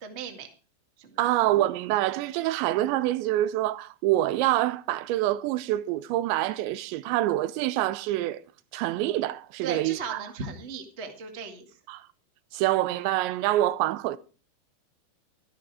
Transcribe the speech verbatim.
的妹妹。啊，我明白了，就是这个海龟汤的意思，就是说我要把这个故事补充完整，使它逻辑上是成立的，是这个意思。对，至少能成立，对，就是这个意思。行，我明白了，你让我缓口